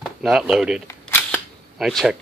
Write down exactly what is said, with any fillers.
Not loaded. I checked